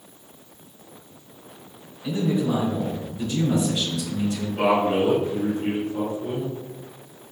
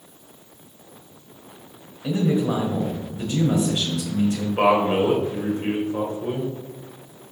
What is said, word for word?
In the Nikolai War, the Duma sessions coming to Bob Miller, can you repeat it thoughtfully?